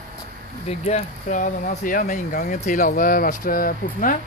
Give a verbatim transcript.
bygget fra denne siden med inngangen til alle verkstedportene.